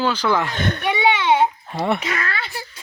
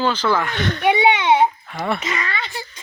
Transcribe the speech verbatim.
মশলা হ্যাঁ